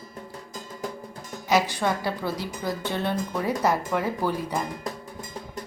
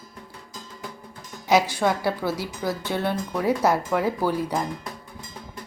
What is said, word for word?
একশো আটটা প্রদীপ প্রজ্বলন করে তারপরে বলিদান।